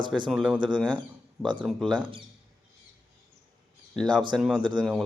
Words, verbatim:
ஸ்பேஸ்னு உள்ளே வந்துடுதுங்க. பாத்ரூம்குள்ளே எல்லா ஆப்ஷனுமே வந்துடுதுங்க உங்களுக்கு.